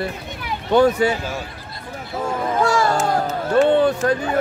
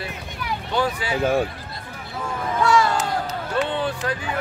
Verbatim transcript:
कौन से? दो सदियों